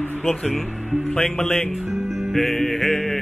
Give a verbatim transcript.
รวมถึงเพลงบรรเลงเฮ้